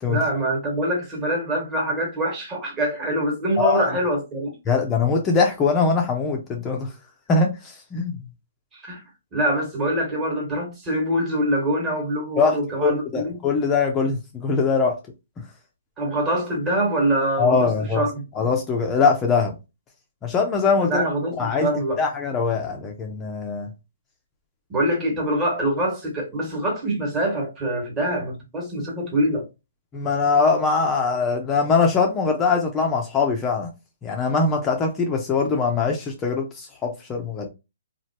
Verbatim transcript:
توتال. لا، ما انت بقول لك السفريات ده فيها حاجات وحشه وحاجات حلوه، بس دي مغامره اه حلوه الصراحه. يا- ده انا مت ضحك، وانا وانا هموت انت. لا بس بقول لك ايه برضه، انت رحت ثري بولز واللاجونه وبلو هول رحت والجمال ده كل ده، كله؟ كل ده كل كل ده رحته. طب غطست في دهب ولا غطست اه في بس شرم؟ خلصت وك... لا في دهب. عشان ما زي ما قلت لا انا لك، غطست مع في عيلتي شرم بتاع بقى. حاجه رواقه، لكن آه، بقول لك ايه، طب الغ... الغطس ك... بس الغطس مش مسافه في في دهب، ما بتغطس مسافه طويله. ما انا مع لما انا شرم وغردقه عايز اطلع مع اصحابي فعلا. يعني انا مهما طلعتها كتير، بس برضه ما معيشش تجربه الصحاب في شرم وغردقه.